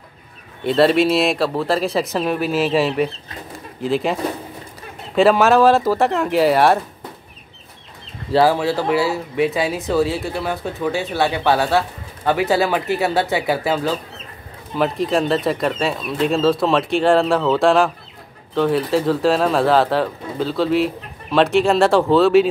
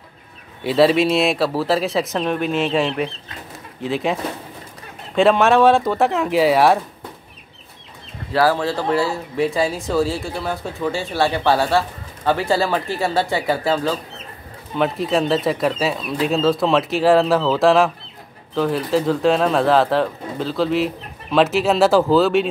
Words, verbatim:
इधर भी नहीं है, कबूतर के सेक्शन में भी नहीं है कहीं पे। ये देखें। फिर हमारा वाला तोता कहाँ गया यार? यार मुझे तो बड़ी बेचैनी से हो रही है क्योंकि मैं उसको छोटे से ला के पाला था। अभी चले मटकी के अंदर चेक करते हैं हम लोग, मटकी के अंदर चेक करते हैं। देखें दोस्तों, मटकी के अंदर होता ना तो हिलते झुलते हुए ना नज़र आता है। बिल्कुल भी मटकी के अंदर तो हो भी नहीं